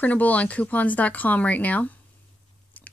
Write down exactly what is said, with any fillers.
printable on coupons dot com right now.